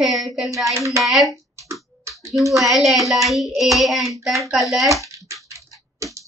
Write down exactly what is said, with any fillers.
Here you can write nav, U L L I A, enter color